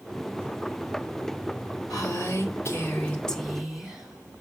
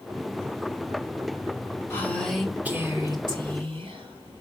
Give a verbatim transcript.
Hi, Gary D.